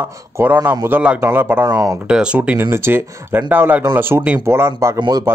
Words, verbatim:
Corona முதல் லாக்டவுனில் படம் ஷூட்டிங் நின்றுச்சு. ரெண்டாவது லாக்டவுனில் ஷூட்டிங் போகலான்னு பார்க்கும்போது